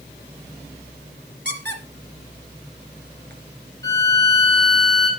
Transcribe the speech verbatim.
(no speech)